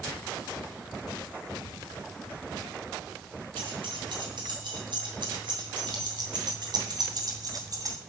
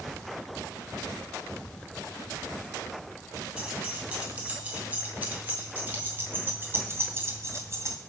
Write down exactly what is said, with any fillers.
(no speech)